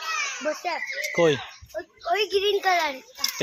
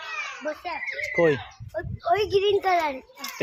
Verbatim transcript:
বসে আছে কই ওই গ্রিন কালার